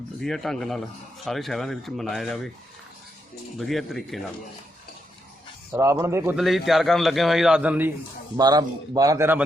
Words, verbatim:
ਵਧੀਆ ਢੰਗ ਨਾਲ ਸਾਰੇ ਸ਼ਹਿਰਾਂ ਦੇ ਵਿੱਚ ਮਨਾਇਆ ਜਾਵੇ ਵਧੀਆ ਤਰੀਕੇ ਨਾਲ। ਰਾਵਣ ਦੇ ਪੁਤਲੇ ਜੀ ਤਿਆਰ ਕਰਨ ਲੱਗੇ ਹੋਏ ਰਾਤ ਦਿਨ ਜੀ ਬਾਰਾਂ ਬਾਰਾਂ ਤੇਰਾਂ